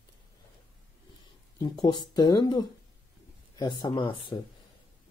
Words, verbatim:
encostando essa massa